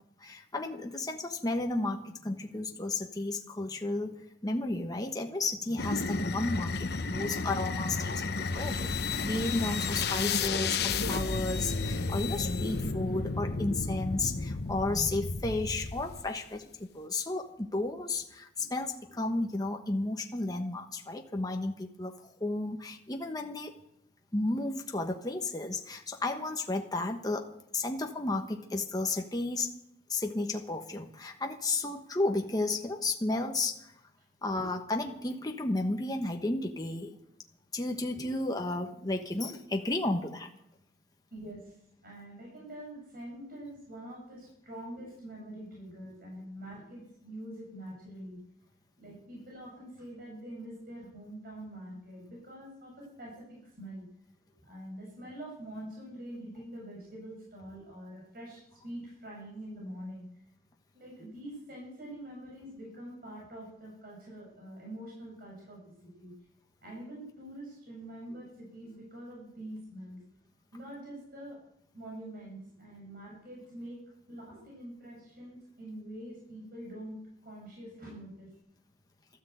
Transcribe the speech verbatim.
I mean, the sense of smell in the markets contributes to a city's cultural memory, right? Every city has that one market whose aroma stays with you forever, be it in terms of spices, or flowers, or you know, street food, or incense, or say fish, or fresh vegetables. So those smells become, you know, emotional landmarks, right? Reminding people of home, even when they move to other places. So I once read that the scent of a market is the city's signature perfume, and it's so true because you know smells uh, connect deeply to memory and identity. Do you, do you, do you uh, like you know agree on to that? Yes, and I can tell scent is one of the strongest memory triggers, and markets use it naturally. Like people often say that they miss their hometown market because of a specific smell. And the smell of monsoon rain hitting the vegetable stall or a fresh sweet frying in the morning. Like these sensory memories become part of the cultural, uh, emotional culture of the city. And even tourists remember cities because of these smells, not just the monuments. And markets make lasting impressions in ways people don't consciously notice.